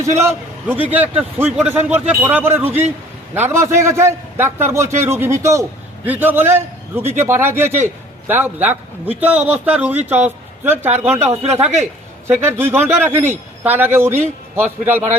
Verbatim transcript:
ছিল রুগীকে একটা সুই প্রোটেকশন করছে, করার পরে রুগী নার্ভাস হয়ে গেছে, ডাক্তার বলছে রুগী মৃত মৃত বলে রুগীকে পাঠা দিয়েছে। মৃত অবস্থা রুগী চার ঘন্টা হসপিটাল থাকে, সেখানে দুই ঘন্টা রাখেনি, তার আগে উনি হসপিটাল পাঠা